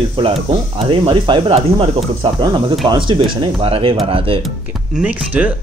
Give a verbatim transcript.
ஹெல்ப்ஃபுல்லாக இருக்கும். அதே மாதிரி ஃபைபர் அதிகமாக இருக்க ஃபுட் சாப்பிட்டோம்னா நமக்கு கான்ஸ்டிபேஷனே வரவே வராது. நெக்ஸ்ட்டு